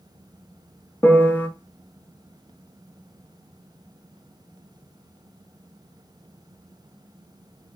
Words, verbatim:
(no speech)